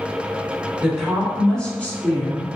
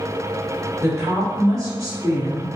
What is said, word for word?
The top must stand